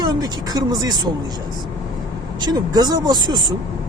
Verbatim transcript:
Öndeki kırmızıyı sollayacağız. Şimdi gaza basıyorsun.